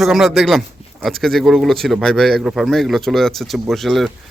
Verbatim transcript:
আমরা দেখলাম আজকে যে গরুগুলো ছিল ভাই ভাই এগ্রো ফার্মে, এগুলো চলে যাচ্ছে বরিশালের